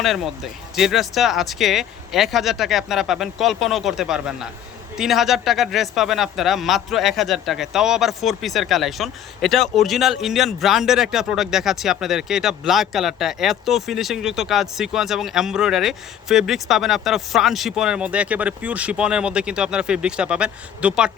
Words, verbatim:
এর মধ্যে যে ড্রেসটা আজকে এক হাজার টাকায় আপনারা পাবেন, কল্পনাও করতে পারবেন না। তিন হাজার টাকার ড্রেস পাবেন আপনারা মাত্র এক হাজার টাকায়, তাও আবার ফোর পিসের কালেকশন। এটা অরিজিনাল ইন্ডিয়ান ব্র্যান্ডের একটা প্রোডাক্ট দেখাচ্ছি আপনাদেরকে। এটা ব্ল্যাক কালারটা, এত ফিনিশিংযুক্ত কাজ, সিকোয়েন্স এবং এমব্রয়ডারি ফেব্রিক্স পাবেন আপনারা ফ্রান্ট শিপনের মধ্যে, একেবারে পিওর শিপনের মধ্যে কিন্তু আপনারা ফেব্রিক্সটা পাবেন। দুপাট্টা